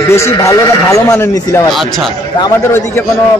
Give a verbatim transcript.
বেশি ভালো না ভালো মানের নিছিলাম। আচ্ছা, আমাদের ওইদিকে কোনো